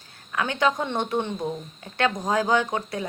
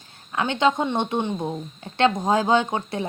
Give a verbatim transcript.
আমি তখন নতুন বউ, একটা ভয় ভয় করতে